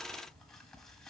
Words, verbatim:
(no speech)